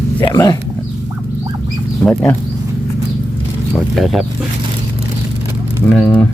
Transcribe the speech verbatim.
แกะมาหมดเนี่ยหมดแล้วครับหนึ่ง